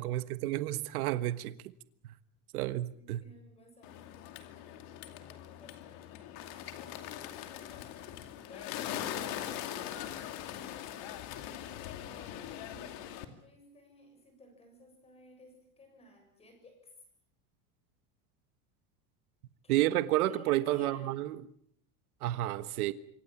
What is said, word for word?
¿Cómo es que esto me gustaba de chiquito? ¿Sabes? Sí, me pasaba. Y yo me acuerdo que mi mamá eh, ¿tú viste, si te alcanzaste a ver este canal Jetix? Sí, recuerdo que por ahí pasaban. Ajá, sí.